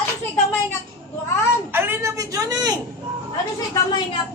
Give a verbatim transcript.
Ano siya gamay nga kuan? Alin na video ni? Ano siya gamay nga